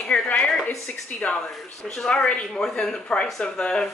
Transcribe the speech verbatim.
Hair dryer is sixty dollars, which is already more than the price of the